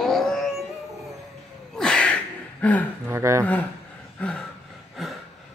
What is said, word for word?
나가요.